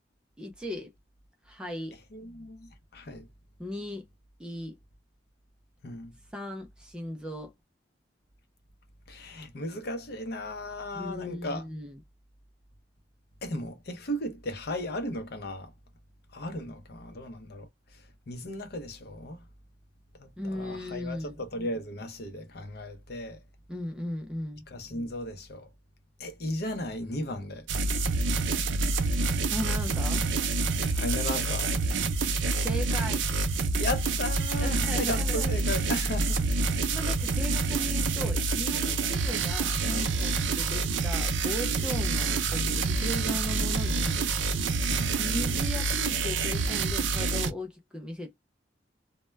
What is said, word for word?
いち、はい。はい。に、胃。うん、さん、心臓。難しいなうーなんか、ん。え、でも、え、フグって肺あるのかな？あるのかな？どうなんだろう。水の中でしょ？だっうたら、肺はちょっーん。ととりあえずなしで考えて、うんうんうん。以下心臓でしょ？え、胃じゃない？ に 番で。あ、なんだ。ファイナルアンサ正解。ー。やったーやっと正解。まあ、だって正確に言うと、胃の一部が粘着してできた膨張嚢という後ろ側のものに水や空気を取り込んで体を大きく見せ